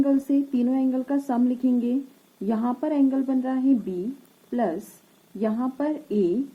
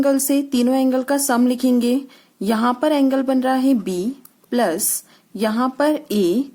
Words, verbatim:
Angle से तीनों angle का सम लिखेंगे। यहाँ पर एंगल बन रहा है बी प्लस यहाँ पर ए